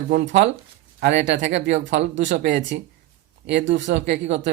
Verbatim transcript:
গুণফল আর এটা থেকে বিয়োগফল দুশো পেয়েছি। এই দুশোকে কী করতে